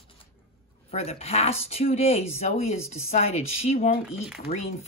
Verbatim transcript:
For the past two days, Zoe has decided she won't eat green